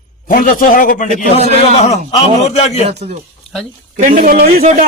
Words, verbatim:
ਹੁਣ ਦੱਸੋ ਸਾਡਾ ਕੋਈ ਪਿੰਡ ਕੀ ਆ? ਆ ਮੋਰ ਦਾ ਕੀ ਹੈ? ਹਾਂਜੀ ਪਿੰਡ ਬੋਲੋ ਜੀ ਤੁਹਾਡਾ।